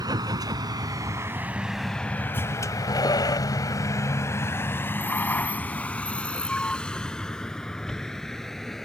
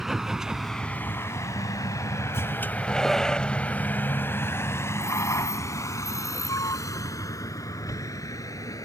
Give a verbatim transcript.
(no speech)